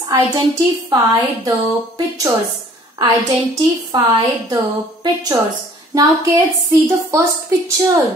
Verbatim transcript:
Identify the pictures. Identify the pictures. Now kids, see the first picture.